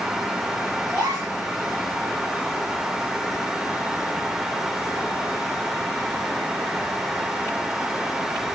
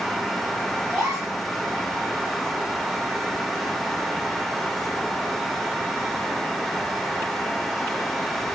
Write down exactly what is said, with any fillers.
(no speech)